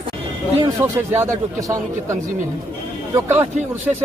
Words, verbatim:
तीन सौ से ज्यादा जो किसानों की तंजीमें हैं जो काफी उर्से से